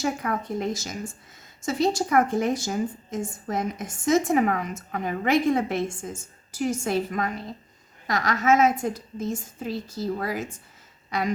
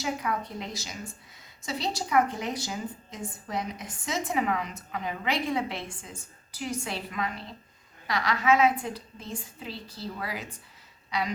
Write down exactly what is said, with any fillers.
future calculations. So future calculations is when a certain amount on a regular basis to save money. Now, I highlighted these three keywords. Um,